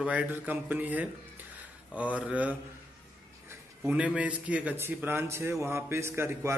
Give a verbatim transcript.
Provider company है और पुणे में इसकी एक अच्छी ब्रांच है। वहां पे इसका रिक्वायरमेंट